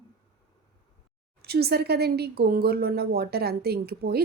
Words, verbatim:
చూసారు కదండీ! గోంగూరలో ఉన్న వాటర్ అంతా ఇంకిపోయి